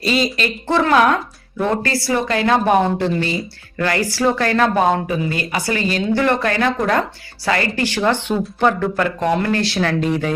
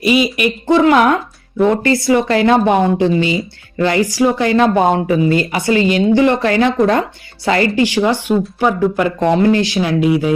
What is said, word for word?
ఈ ఎగ్ కుర్మా రోటీస్లోకైనా బాగుంటుంది, రైస్లోకైనా బాగుంటుంది, అసలు ఎందులోకైనా కూడా సైడ్ డిష్గా సూపర్ డూపర్ కాంబినేషన్ అండి ఇది.